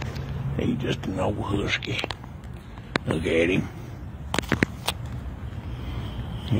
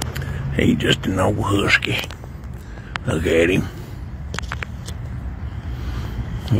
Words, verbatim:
He's just an old husky. Look at him.